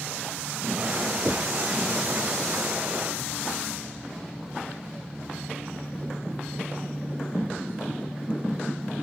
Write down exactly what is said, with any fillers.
(no speech)